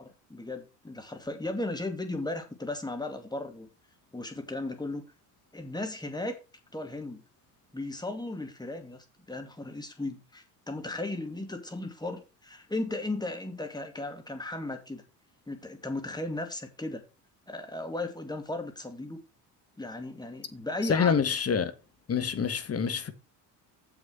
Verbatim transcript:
بجد ده حرفيا يا ابني، انا شايف فيديو امبارح كنت بسمع بقى الاخبار و- وبشوف الكلام ده كله. الناس هناك بتوع الهند بيصلوا للفئران يا اسطى، ده نهار اسود. انت متخيل ان انت تصلي الفرض؟ انت انت انت ك ك كمحمد كده، انت انت متخيل نفسك كده آه، واقف قدام فار بتصلي له؟ يعني يعني بأي بس احنا عقل؟ مش مش مش في مش في